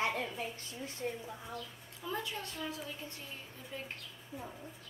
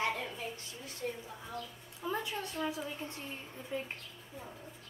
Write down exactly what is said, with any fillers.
And it makes you sing loud. I'm gonna turn this around so we can see the big nose.